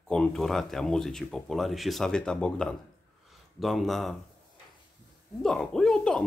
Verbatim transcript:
conturate a muzicii populare și Saveta Bogdan. Doamna... Da, e o doamnă